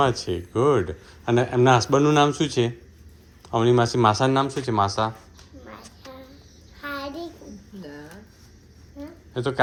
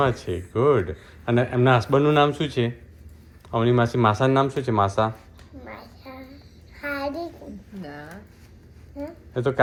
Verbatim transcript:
હા છે, ગુડ. અને એમના હસબન્ડનું નામ શું છે? અવની માસી માસાનું નામ શું છે? માસા એ તો